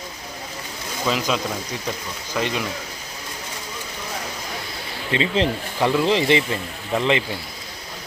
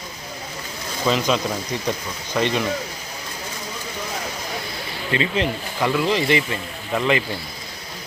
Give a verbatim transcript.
పోయిన సంవత్సరం three thirty four size ఉన్నాయి. తిరిగిపోయింది కలరు, ఇదైపోయింది, డల్ అయిపోయింది.